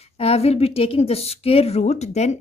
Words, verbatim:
uh, we'll be taking the square root, then